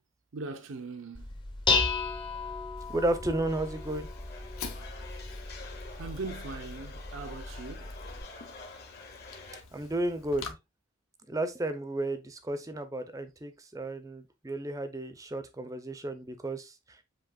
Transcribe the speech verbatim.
Good afternoon. Good afternoon. How's it going? I'm doing fine. How about you? I'm doing good. Last time we were discussing about antiques and we only had a short conversation because